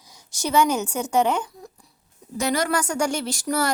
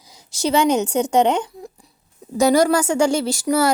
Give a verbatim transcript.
Shiva ನೆಲೆಸಿರ್ತಾರೆ. ಧನುರ್ಮಾಸದಲ್ಲಿ Vishnu